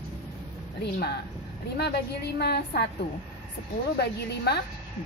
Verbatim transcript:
lima. lima bagi lima, satu. sepuluh bagi lima,